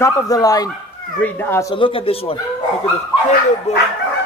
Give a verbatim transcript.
top of the line breed na aso. Look at this one. Look at this. Hello, buddy.